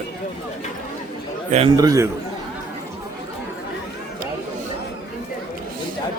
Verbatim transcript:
Entry ചെയ്തു.